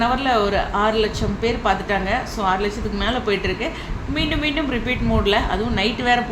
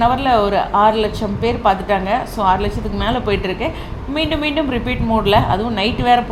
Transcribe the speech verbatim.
ஹவரில் ஒரு ஆறு லட்சம் பேர் பார்த்துட்டாங்க. ஸோ ஆறு லட்சத்துக்கு மேலே போயிட்டுருக்கு. மீண்டும் மீண்டும் ரிப்பீட் மோடில், அதுவும் நைட்டு வேறு